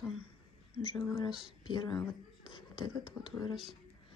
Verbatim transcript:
Там уже вырос первый, вот, вот этот вот вырос.